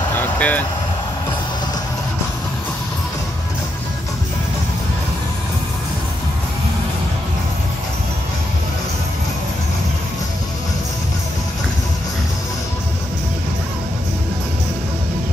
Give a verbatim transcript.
Okay.